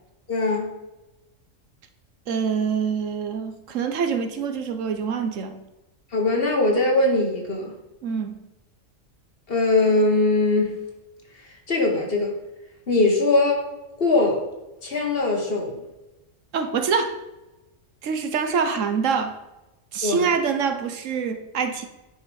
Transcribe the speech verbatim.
嗯，呃，可能太久没听过这首歌，我已经忘记了。好吧，那我再问你一个，嗯，嗯，这个吧，这个，你说过牵了手，哦，我知道，这是张韶涵的《亲爱对，的那不是爱情》。